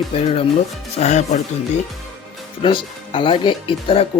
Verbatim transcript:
పెరగడంలో సహాయపడుతుంది ఫ్రెండ్స్. అలాగే ఇతర